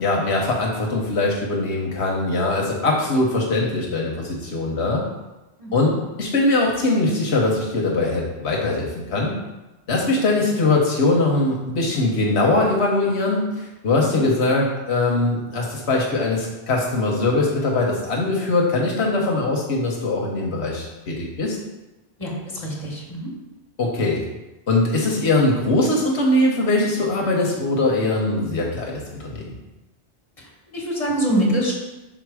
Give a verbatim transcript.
ja, mehr Verantwortung vielleicht übernehmen kann. Ja, also absolut verständlich deine Position da. Mhm. Und ich bin mir auch ziemlich sicher, dass ich dir dabei weiterhelfen kann. Lass mich deine Situation noch ein bisschen genauer evaluieren. Du hast dir gesagt, ähm, hast das Beispiel eines Customer Service Mitarbeiters angeführt. Kann ich dann davon ausgehen, dass du auch in dem Bereich tätig bist? Ja, ist richtig. Mhm. Okay. Und ist es eher ein großes Unternehmen, für welches du arbeitest, oder eher ein sehr kleines Unternehmen? Ich würde sagen, so mittelst